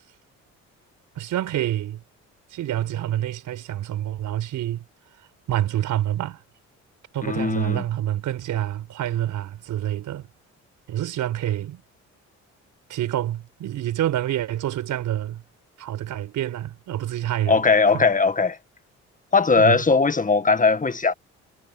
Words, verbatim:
我希望可以去了解他们内心在想什么，然后去满足他们吧。透过这样子来让嗯他们更加快乐啊之类的。我是希望可以提供以以这个能力来做出这样的好的改变啊，而不是去害人。，OK OK OK，或者嗯说为什么我刚才会想